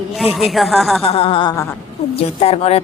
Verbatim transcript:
জুতার পরে